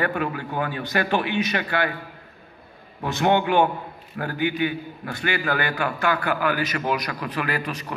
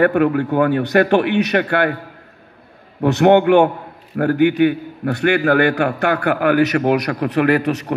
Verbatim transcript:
preoblikovanje. Vse to in še kaj bo zmoglo narediti naslednja leta taka ali še boljša, kot so letos.